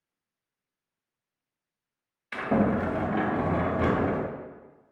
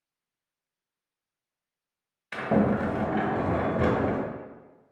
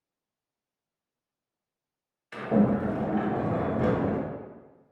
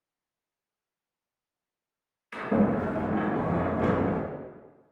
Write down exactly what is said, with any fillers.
(no speech)